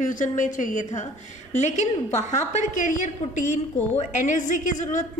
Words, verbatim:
fusion में चाहिए था, लेकिन वहाँ पर कैरियर प्रोटीन को एनएसजी की ज़रूरत